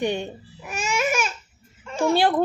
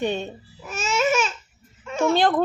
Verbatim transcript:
তুমিও